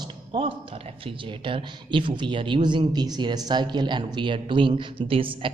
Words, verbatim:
of the refrigerator if we are using V C S cycle and we are doing this